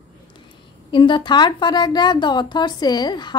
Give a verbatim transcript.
In the third paragraph, the author says,